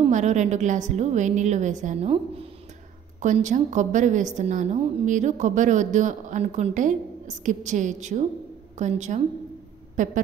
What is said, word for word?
మరో రెండు గ్లాసులు వేడి నీళ్ళు వేసాను. కొంచెం కొబ్బరి వేస్తున్నాను. మీరు కొబ్బరి వద్దు అనుకుంటే స్కిప్ చేయొచ్చు. కొంచెం పెప్పర్